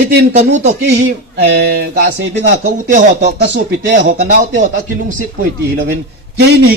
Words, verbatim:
itin kanuto ki hi ka se dinga ka ute ho to ka su pite ho ka naute ho ta kilung sik poi ti hiloven ke ni